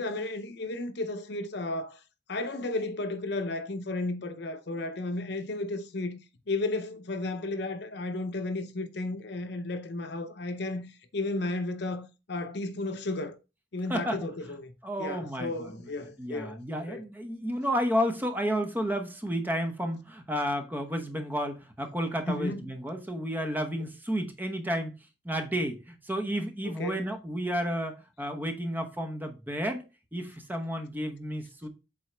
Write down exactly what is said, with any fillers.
I mean, in- even in case of sweets, uh, I don't have any particular liking for any particular food item. I mean, anything which is sweet, even if, for example, if I, I don't have any sweet thing uh, left in my house, I can even manage with a, a teaspoon of sugar. Even that is okay for me. Oh Yeah. my So god. yeah, yeah, Yeah, yeah. right. and, uh, You know, I also I also love sweet. I am from uh, Ko- West Bengal, uh, Kolkata, West Mm-hmm. Bengal. So we are loving Okay. sweet anytime uh, day. So if if when Okay. we are uh, uh, waking up from the bed, if someone gave me sweet